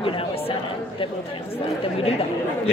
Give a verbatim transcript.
you know, a Senate that will translate, then we do that.